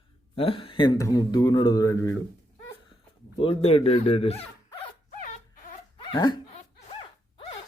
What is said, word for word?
ఎంత ముద్దుగా ఉన్నాడు చూడండి వీడు.